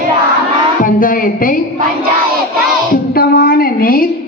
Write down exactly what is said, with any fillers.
பஞ்சாயத்தை சுத்தமான நீர்